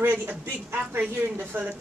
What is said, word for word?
already a big actor here in the Philippines.